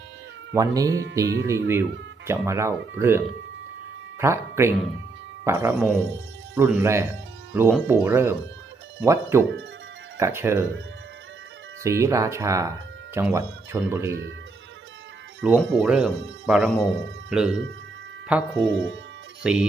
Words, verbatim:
วันนี้ตีรีวิวจะมาเล่าเรื่องพระกริ่งปรโมรุ่นแรกหลวงปู่เริ่มวัดจุกกระเชอศรีราชาจังหวัดชลบุรีหลวงปู่เริ่มปรโมหรือพระครูศรี